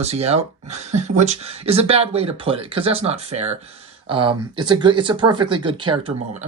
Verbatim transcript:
pussy out, which is a bad way to put it because that's not fair. Um, it's a good, it's a perfectly good character moment.